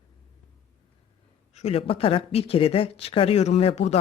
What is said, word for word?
Şöyle batarak bir kere de çıkarıyorum ve buradan